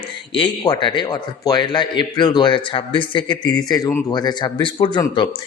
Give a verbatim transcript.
এই কোয়ার্টারে অর্থাৎ পয়লা এপ্রিল দু হাজার ছাব্বিশ থেকে তিরিশে জুন দু হাজার ছাব্বিশ পর্যন্ত